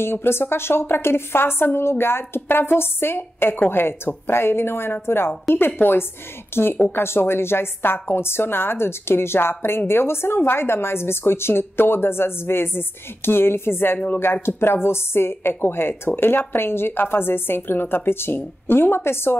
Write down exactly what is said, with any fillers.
para o seu cachorro para que ele faça no lugar que para você é correto, para ele não é natural. E depois que o cachorro ele já está condicionado, de que ele já aprendeu, você não vai dar mais biscoitinho todas as vezes que ele fizer no lugar que para você é correto. Ele aprende a fazer sempre no tapetinho. E uma pessoa